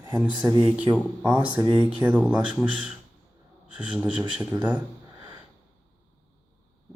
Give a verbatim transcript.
henüz seviye iki A seviye ikiye de ulaşmış şaşırtıcı bir şekilde.